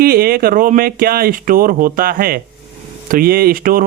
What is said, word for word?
कि एक रो में क्या स्टोर होता है? तो ये स्टोर